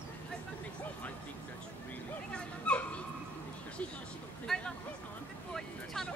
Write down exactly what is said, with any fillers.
I think that's really... She got, she got clear. Good boy. Channel.